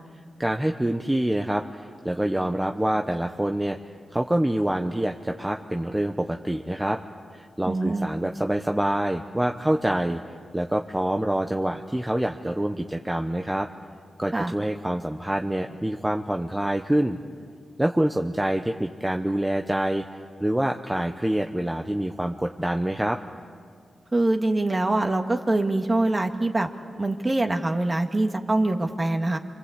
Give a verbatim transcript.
การให้พื้นที่นะครับแล้วก็ยอมรับว่าแต่ละคนเนี่ยเขาก็มีวันที่อยากจะพักเป็นเรื่องปกตินะครับลองสื่อสารแบบสบายๆว่าเข้าใจแล้วก็พร้อมรอจังหวะที่เขาอยากจะร่วมกิจกรรมนะครับก็จะช่วยค่ะให้ความสัมพันธ์เนี่ยมีความผ่อนคลายขึ้นแล้วคุณสนใจเทคนิคการดูแลใจหรือว่าคลายเครียดเวลาที่มีความกดดันไหมครับ คือจริงๆแล้วอะเราก็เคยมีช่วงเวลาที่แบบมันเครียดอะค่ะเวลาที่จะต้องอยู่กับแฟนน่ะค่ะ